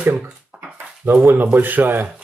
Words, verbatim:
довольно большая.